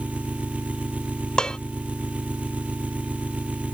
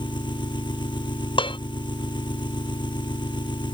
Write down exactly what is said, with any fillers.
(no speech)